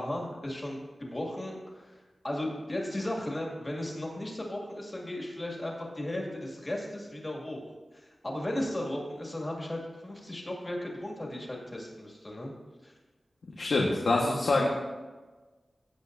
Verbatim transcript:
Aha, ist schon gebrochen. Also jetzt die Sache, ne? Wenn es noch nicht zerbrochen ist, dann gehe ich vielleicht einfach die Hälfte des Restes wieder hoch. Aber wenn es zerbrochen ist, dann habe ich halt fünfzig Stockwerke drunter, die ich halt testen müsste, ne? Stimmt, da hast du sozusagen